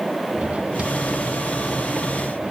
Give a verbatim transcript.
(no speech)